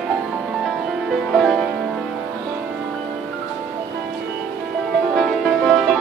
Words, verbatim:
(no speech)